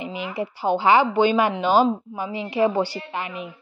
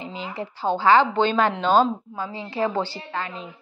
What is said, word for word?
ning ke thau ha boima no maming ke bositani